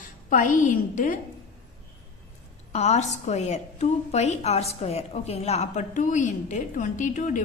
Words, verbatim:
pi into r square, two pi r square. ஓகேங்களா? அப்ப two into twenty-two